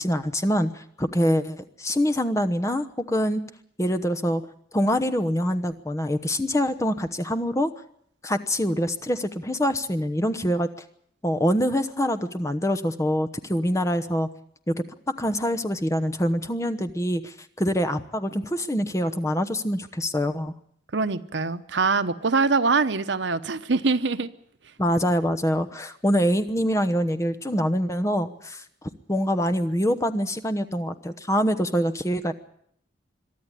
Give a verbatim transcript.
않지만 그렇게 심리 상담이나 혹은 예를 들어서 동아리를 운영한다거나 이렇게 신체 활동을 같이 함으로 같이 우리가 스트레스를 좀 해소할 수 있는 이런 기회가 어, 어느 회사라도 좀 만들어져서 특히 우리나라에서 이렇게 팍팍한 사회 속에서 일하는 젊은 청년들이 그들의 압박을 좀 풀 수 있는 기회가 더 많아졌으면 좋겠어요. 그러니까요. 다 먹고 살자고 하는 일이잖아요, 어차피. 맞아요, 맞아요. 오늘 A님이랑 이런 얘기를 쭉 나누면서 뭔가 많이 위로받는 시간이었던 것 같아요. 다음에도 저희가 기회가